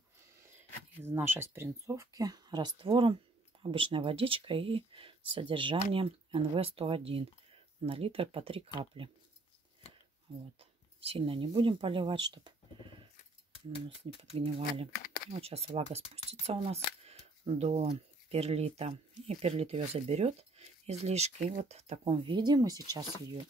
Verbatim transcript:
из нашей спринцовки раствором, обычной водичкой и содержанием эн вэ сто один на литр по три капли. Вот. Сильно не будем поливать, чтобы у нас не подгнивали. Вот сейчас влага спустится у нас до перлита, и перлит ее заберет излишки. И вот в таком виде мы сейчас ее